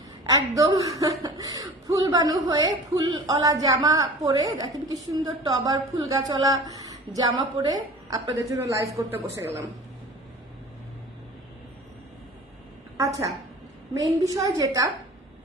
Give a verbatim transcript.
একদম ফুল বানু হয়ে ফুলওয়ালা জামা পরে, দেখেন কি সুন্দর টব আর ফুল গাছওয়ালা জামা পরে আপনাদের জন্য লাইভ করতে বসে গেলাম। আচ্ছা, মেইন বিষয় যেটা